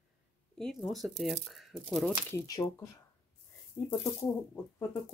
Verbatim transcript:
і носити як короткий чокер. І по такому, по такому